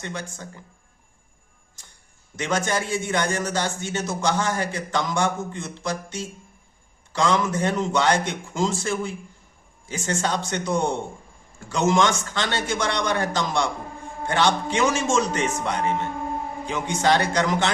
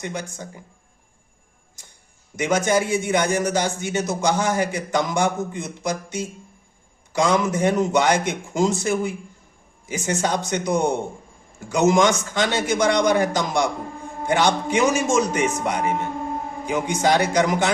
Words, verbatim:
से बच सके। देवाचार्य जी राजेंद्र दास जी ने तो कहा है कि तंबाकू की उत्पत्ति कामधेनु गाय के खून से हुई। इस हिसाब से तो गौमांस खाने के बराबर है तंबाकू। फिर आप क्यों नहीं बोलते इस बारे में? क्योंकि सारे कर्मकांड